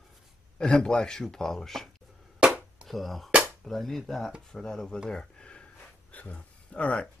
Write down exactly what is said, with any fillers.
And then black shoe polish. So, but I need that for that over there. So, all right.